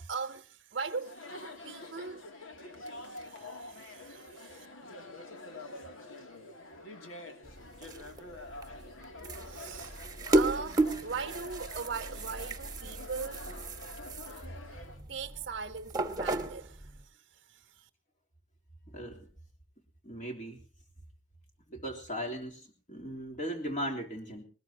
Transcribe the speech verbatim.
Um, why do people? Dude, Jared, do you remember that? Uh, why do uh, why why do people take silence for granted? Well, maybe because silence mm, doesn't demand attention.